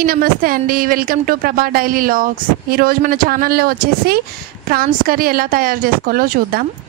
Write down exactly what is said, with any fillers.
నమస్తే అండి, welcome to ప్రభా డైలీ వ్లాగ్స్। ఈరోజు మన ఛానల్లో వచ్చేసి ప్రాన్స్ కర్రీ ఎలా తయారు చేసుకోవాలో చూద్దాం।